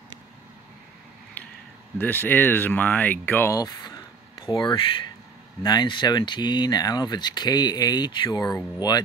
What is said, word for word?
This is my Golf Porsche nine seventeen. I don't know if it's K H or what